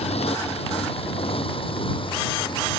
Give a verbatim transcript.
(no speech)